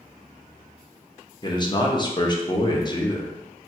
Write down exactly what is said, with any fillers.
It is not his first voyage either.